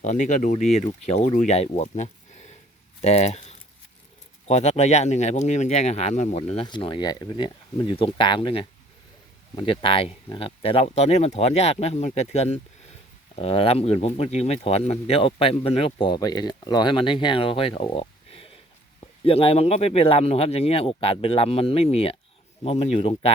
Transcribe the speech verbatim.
ตอนนี้ก็ดูดีดูเขียวดูใหญ่อวบนะแต่พอสักระยะหนึ่งไงพวกนี้มันแย่งอาหารมันหมดแล้วนะหน่อยใหญ่พวกนี้มันอยู่ตรงกลางด้วยไงมันจะตายนะครับแต่เราตอนนี้มันถอนยากนะมันกระเทือนเอ่อลำอื่นผมจริงไม่ถอนมันเดี๋ยวเอาไปมันก็ปล่อยไปรอให้มันแห้งๆแล้วค่อยเอาออกยังไงมันก็ไม่เป็นลำนะครับอย่างเงี้ยโอกาสเป็นลำมันไม่มีอ่ะเพราะมันอยู่ตรงกลาง